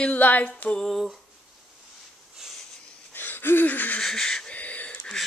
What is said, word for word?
Delightful.